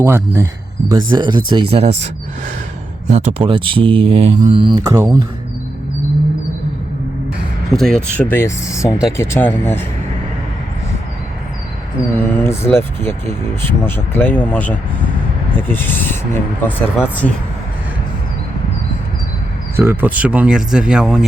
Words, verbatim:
ładny, bez rdzeń. Zaraz na to poleci Crown. Tutaj od szyby jest, są takie czarne zlewki jakiegoś może kleju, może jakiejś, nie wiem, konserwacji, żeby pod szybą nie rdzewiało. Nie